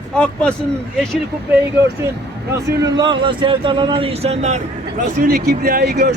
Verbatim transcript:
Akbasın, yeşil kubbeyi görsün. Resulullah'la sevdalanan insanlar Resul-i Kibriya'yı görsün.